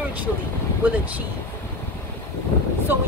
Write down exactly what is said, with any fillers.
spiritually will achieve. So